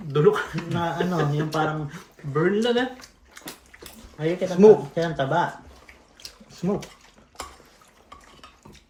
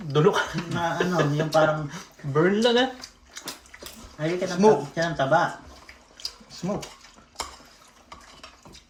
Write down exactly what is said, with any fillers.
Dulo ka. Na ano, yung parang burn lang eh. Ay, siya ng taba. Smoke.